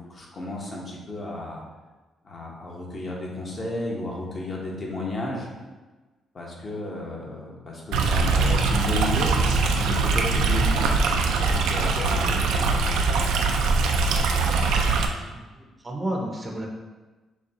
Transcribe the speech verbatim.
Donc je commence un petit peu à, à, à recueillir des conseils ou à recueillir des témoignages parce que euh, parce que Trois mois, donc ça vaut la